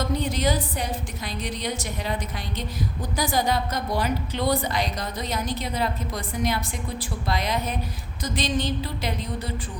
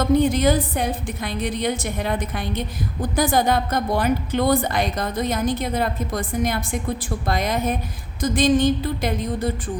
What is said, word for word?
अपनी real self दिखाएंगे, real चेहरा दिखाएंगे, उतना ज़्यादा आपका बॉन्ड क्लोज आएगा। तो यानी कि अगर आपके पर्सन ने आपसे कुछ छुपाया है तो they need to tell you the truth.